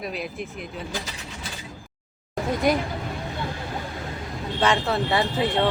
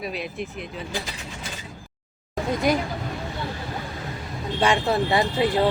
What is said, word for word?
વેચી છે જો વિજય બહાર તો અંધાર થઈ જવો